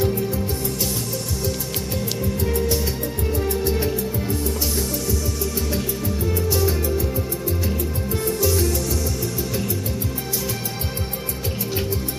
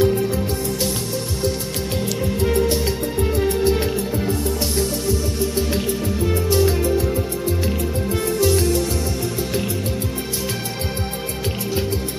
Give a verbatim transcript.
(no speech)